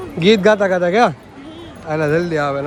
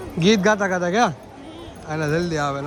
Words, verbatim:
ગીત ગાતા ગાતા ગયા અને જલ્દી આવે.